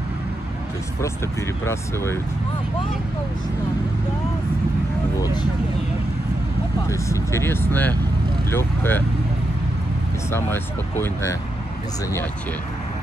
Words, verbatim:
То есть просто перебрасывают. Вот. То есть интересное, легкое и самое спокойное занятие.